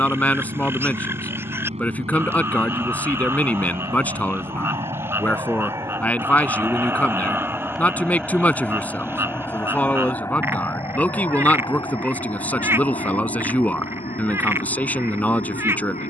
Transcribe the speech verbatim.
Not a man of small dimensions, but if you come to Utgard, you will see their mini-men much taller than I. Wherefore, I advise you when you come there, not to make too much of yourselves. For the followers of Utgard, Loki will not brook the boasting of such little fellows as you are, and in compensation the knowledge of future events.